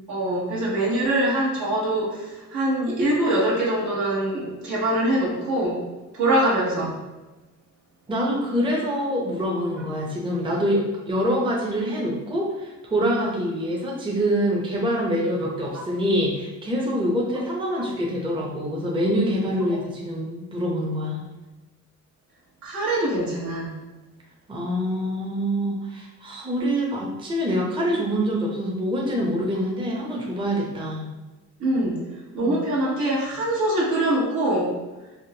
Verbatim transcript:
어 그래서 메뉴를 한 적어도 한 일곱 여덟 개 정도는 개발을 해 놓고 돌아가면서 나도 그래서 물어보는 거야. 지금 나도 여- 여러 가지를 해놓고 돌아가기 위해서 지금 개발한 메뉴가 몇 개 없으니 계속 요거트에 상관만 주게 되더라고. 그래서 메뉴 개발을 위해서 지금 물어보는 거야. 카레도 괜찮아. 아, 아, 우리 아침에 내가 카레 줘본 적이 없어서 먹을지는 모르겠는데 한번 줘봐야겠다. 음. 너무 편한 게 한 솥을 끓여 놓고